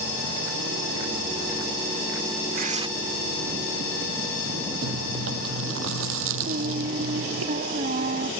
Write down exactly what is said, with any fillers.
(no speech)